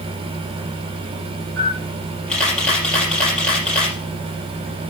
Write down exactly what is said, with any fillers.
(no speech)